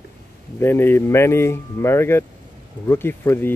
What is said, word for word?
Then a Manny Marigot, rookie for the